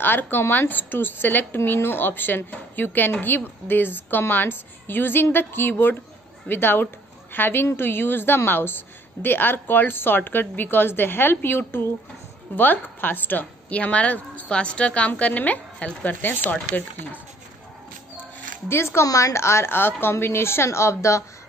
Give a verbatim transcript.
are commands to select menu option. You can give these commands using the keyboard without having to use the mouse. They are called shortcut because they help you to work faster. ये हमारा faster काम करने में help करते हैं shortcut keys. These commands are a combination of the